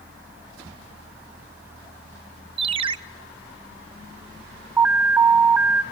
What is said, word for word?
(no speech)